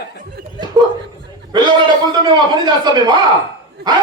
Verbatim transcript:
పిల్లల డబ్బులతో మేము ఆ పని చేస్తామేమా?